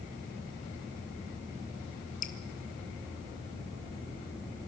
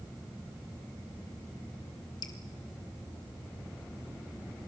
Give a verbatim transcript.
(no speech)